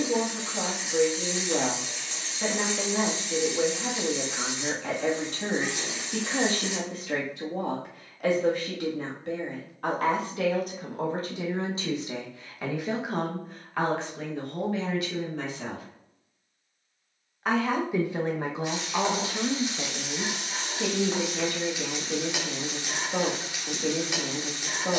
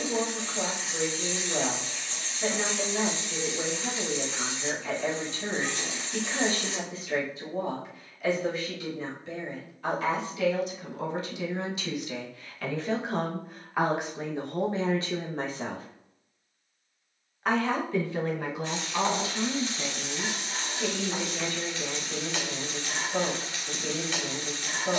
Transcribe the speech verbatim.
walk across bridges well, but nothing less did it weigh heavily upon her at every turn, because she had the strength to walk, as though she did not bear it. "I'll ask Dale to come over to dinner on Tuesday, and if he'll come, I'll explain the whole matter to him myself." "I have been filling my glass all the time," said Anne, taking the decanter again in his hand as he spoke, and in his hand as he spoke.